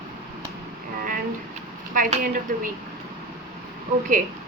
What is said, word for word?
and by the end of the week. Okay,